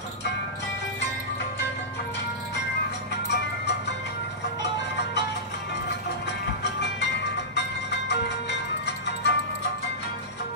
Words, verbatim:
(no speech)